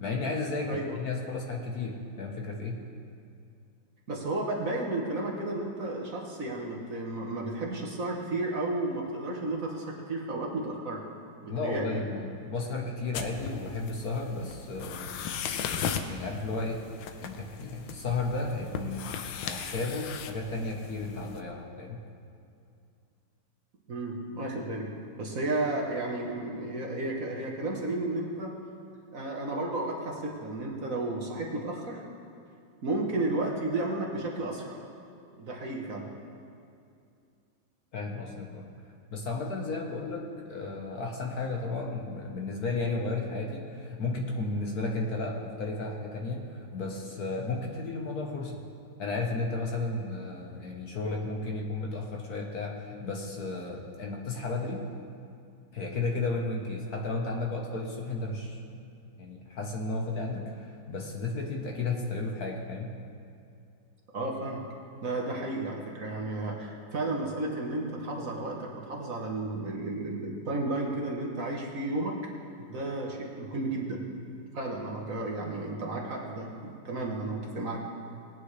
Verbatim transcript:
مع اني عايز اذاكر، اني ايوه. عايز اخلص حاجات كتير. فاهم الفكره في ايه؟ بس هو با- باين من كلامك كده ان انت شخص يعني ما بت- ما بتحبش السهر كتير، او ما بتقدرش ان انت تسهر كتير في اوقات متاخره. لا بيتهيألي والله، يعني. بسهر كتير عادي وبحب السهر، بس آه، يعني عارف اللي هو ايه، انت يعني السهر ده هيكون على حسابه حاجات تانية كتير انت هتضيعها. فاهم؟ امم واخد بالي. بس هي يعني هي هي ك- هي كلام سليم ان انت، آه، انا برضو اوقات حسيتها ان انت لو صحيت متاخر ممكن الوقت يضيع منك بشكل اسرع. ده حقيقي فعلا. فاهم قصدك اه. بس عامة زي ما بقول لك، آه، أحسن حاجة طبعا بالنسبة لي يعني وغيرت حياتي. ممكن تكون بالنسبة لك أنت لأ مختلفة حاجة تانية، بس آه، ممكن تدي للموضوع فرصة. أنا عارف إن أنت مثلا آه، يعني شغلك ممكن يكون متأخر شوية بتاع، بس آه، إنك تصحى بدري هي كده كده وين وين كيس. حتى لو أنت عندك وقت فاضي الصبح أنت مش يعني حاسس إن هو فاضي عندك، بس ديفنتلي أنت أكيد هتستغله في حاجة. فاهم؟ اه فاهمك. ده ده حقيقي على فكره يعني. فعلا مساله ان انت تحافظ على وقتك وتحافظ على ال- ال- ال- ال- التايم لاين كده اللي انت عايش فيه يومك، ده شيء مهم جدا. فعلا انا ك- يعني انت معاك حق في ده تماما، انا متفق معاك.